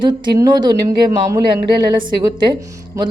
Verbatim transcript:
ಇದು ತಿನ್ನೋದು ನಿಮಗೆ ಮಾಮೂಲಿ ಅಂಗಡಿಯಲ್ಲೆಲ್ಲ ಸಿಗುತ್ತೆ. ಮೊದಲು